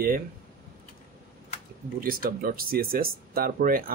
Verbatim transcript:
bootstrap.css তারপরে